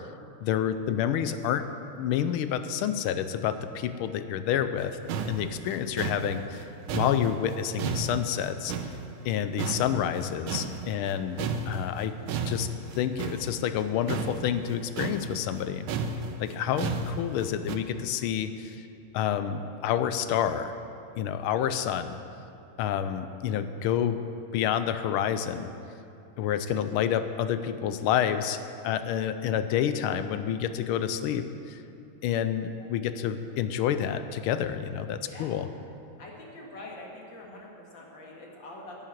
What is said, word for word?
There, the memories aren't mainly about the sunset. It's about the people that you're there with and the experience you're having while you're witnessing these sunsets and these sunrises. And uh, I just think it's just like a wonderful thing to experience with somebody. Like, how cool is it that we get to see um, our star, you know, our sun, um, you know, go beyond the horizon, where it's going to light up other people's lives uh, in a daytime when we get to go to sleep, and we get to enjoy that together. You know, that's Yeah. cool. I think you're right. I think you're one hundred percent right. It's all about the